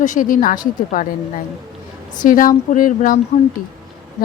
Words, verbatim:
সেদিন আসিতে পারেন নাই। শ্রীরামপুরের ব্রাহ্মণটি